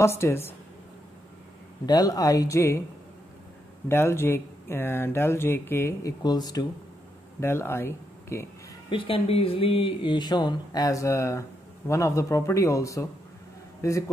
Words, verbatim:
First is del ij del j uh, del jk equals to del ik, which can be easily shown as uh, one of the property also. This is equal